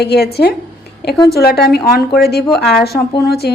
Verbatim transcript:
গিয়েছে। এখন চুলাটা আমি অন করে দিব আর সম্পূর্ণ